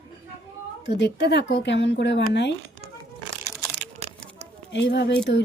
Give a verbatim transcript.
তো দেখতে থাকো কেমন করে বানাই। এইভাবেই তৈরি